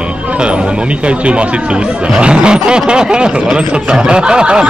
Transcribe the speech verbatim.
ただもう飲み会中も足潰してた笑っちゃった